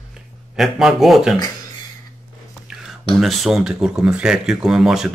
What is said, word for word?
Heb maar goten. Unë sonte kur kom flet ky kom marrë